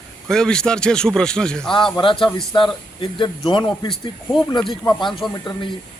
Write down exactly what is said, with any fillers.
કયો વિસ્તાર છે, શું પ્રશ્ન છે? આ વરાછા વિસ્તાર એક્ઝેક્ટ ઝોન ઓફિસથી ખૂબ નજીકમાં પાંચસો મીટરની